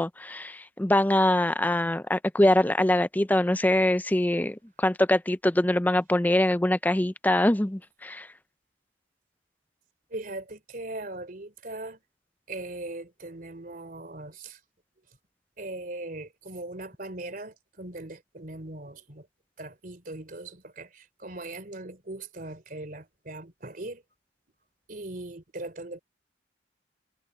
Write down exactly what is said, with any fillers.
van a, a- a cuidar a la, a la gatita o no sé si cuántos gatitos, dónde los van a poner en alguna cajita. Fíjate que ahorita eh, tenemos eh, como una panera donde les ponemos como trapitos y todo eso, porque como a ellas no les gusta que las vean parir y tratan de